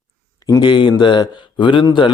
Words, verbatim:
இங்கே இந்த விருந்து